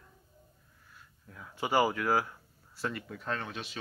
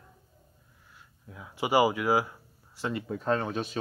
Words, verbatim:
哎呀，做到我觉得身体不会看了，我就休。